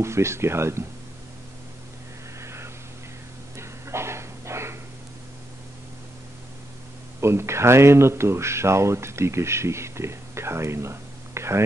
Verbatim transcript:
festgehalten. Und keiner durchschaut die Geschichte, keiner.